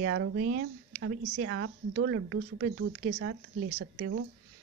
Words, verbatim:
तैयार हो गई हैं। अब इसे आप दो लड्डू सुबह दूध के साथ ले सकते हो।